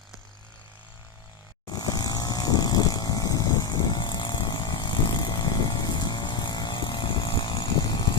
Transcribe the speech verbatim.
(no speech)